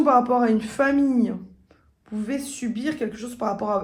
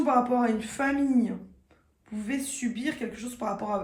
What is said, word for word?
par rapport à une famille, vous pouvez subir quelque chose par rapport à